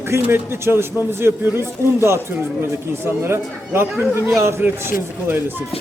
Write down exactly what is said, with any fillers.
Kıymetli çalışmamızı yapıyoruz. Un dağıtıyoruz buradaki insanlara. Rabbim dünya ahiret işinizi kolaylasın.